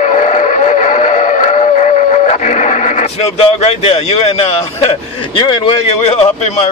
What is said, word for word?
Snoop Dogg right there. You and uh, you and Wiggy Will up in my